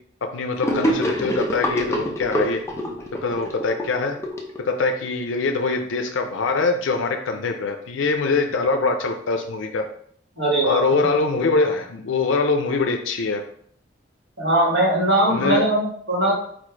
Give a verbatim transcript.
अपनी मतलब कंडीशन देते हुए कहता है कि ये देखो क्या है ये, तो कहता है क्या है, तो कहता है कि ये देखो ये देश का भार है जो हमारे कंधे पे है। ये मुझे डायलॉग बड़ा अच्छा लगता है उस मूवी का। अरे और ओवरऑल वो मूवी बड़ी ओवरऑल वो मूवी बड़ी अच्छी है। हाँ मैं नाम मैं मैंने सुना